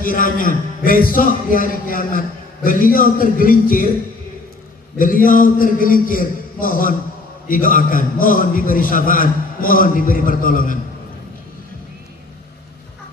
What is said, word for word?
Kiranya besok di hari kiamat beliau tergelincir, beliau tergelincir, mohon didoakan, mohon diberi syafaat, mohon diberi pertolongan.